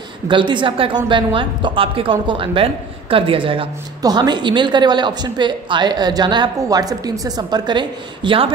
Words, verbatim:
गलती से आपका अकाउंट बैन हुआ है तो आपके अकाउंट को अनबैन कर दिया जाएगा। तो हमें ईमेल करे वाले ऑप्शन पे आए जाना है, आपको व्हाट्सएप टीम से संपर्क करें। यहाँ पे